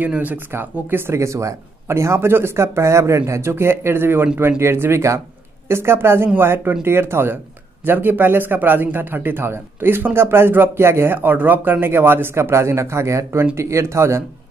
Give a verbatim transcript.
यूनिवर्सिक्स का वो किस तरीके से हुआ है। और यहाँ पे जो इसका पहला वेरिएंट है जो कि है eight G B one twenty eight G B का, इसका प्राइसिंग हुआ है ट्वेंटी एट थाउजेंड, जबकि पहले इसका प्राइसिंग था थर्टी थाउजेंड। तो इस फोन का प्राइस ड्रॉप किया गया है और ड्रॉप करने के बाद इसका प्राइसिंग रखा गया है ट्वेंटी एट थाउजेंड